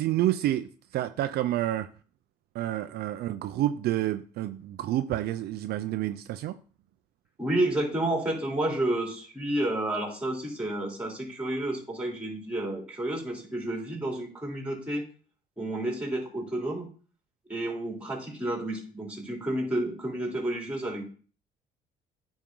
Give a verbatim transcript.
si nous, c'est, t'as, t'as comme un, un, un, un groupe de, un groupe, I guess, j'imagine, de méditation? Oui, exactement. En fait, moi, je suis. Euh, alors, ça aussi, c'est c'est assez curieux. C'est pour ça que j'ai une vie euh, curieuse, mais c'est que je vis dans une communauté où on essaie d'être autonome et on pratique l'hindouisme. Donc, c'est une communauté, communauté religieuse avec